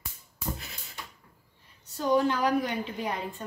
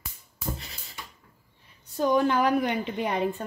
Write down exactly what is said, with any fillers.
So now I'm going to be adding some